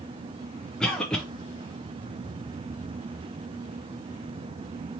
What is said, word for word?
(no speech)